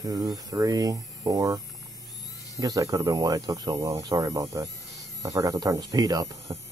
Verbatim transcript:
two, three, four. I guess that could have been why it took so long. Sorry about that. I forgot to turn the speed up.